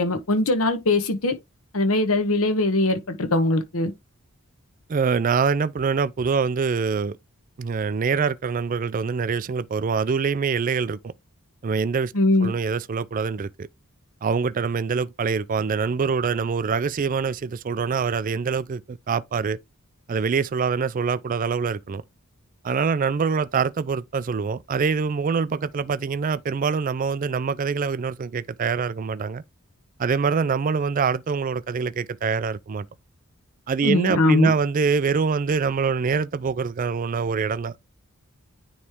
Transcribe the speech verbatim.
ம கொஞ்ச நாள் பேசிட்டு, அந்த மாரி ஏதாவது விளைவு எதுவும் ஏற்பட்டுருக்கா உங்களுக்கு? அ நான் என்ன பண்ணுவேன்னா, பொதுவா வந்து அ நேரா இருக்கிற நண்பர்கள்ட்ட வந்து நெறைய விஷயங்கள பகிருவோம். அதுலயுமே எல்லைகள் இருக்கும். நம்ம எந்த விஷயத்த ம். சொல்லணும், எத சொல்லக்கூடாதுன்னு இருக்கு. அவங்கட்ட நம்ம எந்த அளவுக்கு பழகியிருக்கோம், அந்த நண்பரோட நம்ம ஒரு ரகசியமான விஷயத்த சொல்றோம்னா, அவர் அத எந்த அளவுக்கு க காப்பாரு, அத வெளிய சொல்லாதன்னா சொல்லக்கூடாத அளவுல இருக்கணும். அதனால நண்பர்களோட தரத்த பொறுத்து தான் சொல்லுவோம். அதே இது முகநூல் பக்கத்தில பார்த்தீங்கன்னா, பெரும்பாலும் நம்ம வந்து நம்ம கதைகள இன்னொருத்தவங்க கேட்க தயாரா இருக்க மாட்டாங்க. அதே மாரி தான் நம்மளும் வந்து அடுத்தவங்களோட கதைகள கேட்க தயாரா இருக்க மாட்டோம். அது என்ன ம். ஆமா. அப்டின்னா வந்து, வெறும் வந்து நம்மளோட நேரத்த போக்குறதுக்கான ஒரு இடம் தான்.